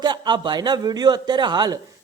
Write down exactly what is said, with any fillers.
કે આ ભાઈના વિડીયો અત્યારે હાલ